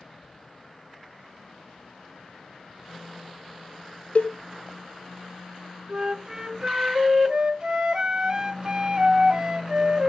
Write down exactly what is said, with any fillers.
(no speech)